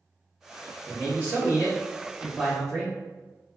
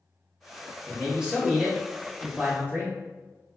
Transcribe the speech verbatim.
It may be so heated, you find them free.